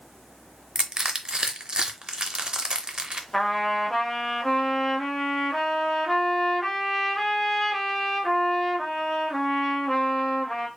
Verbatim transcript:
(no speech)